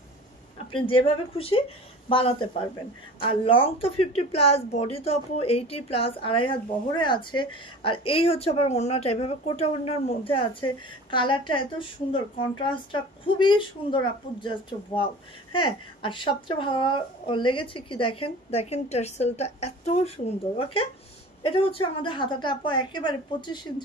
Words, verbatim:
আপনি যেভাবে খুশি বানাতে পারবেন। আর লং তো ফিফটি প্লাস, বডি তো আপু এইটি প্লাস, আড়াই হাত বহরে আছে। আর এই হচ্ছে আবার ওড়নাটা, এভাবে কোটা ওড়নার মধ্যে আছে। কালারটা এত সুন্দর, কন্ট্রাস্টটা খুবই সুন্দর আপু, জাস্ট ওয়াও। হ্যাঁ, আর সবচেয়ে ভালো লেগেছে কি দেখেন, দেখেন টার্সেলটা এত সুন্দর। ওকে, এটা হচ্ছে আমাদের হাতাটা আপু একেবারে পঁচিশ ইঞ্চি